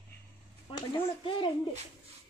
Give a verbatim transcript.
மூணுக்கு ரெண்டு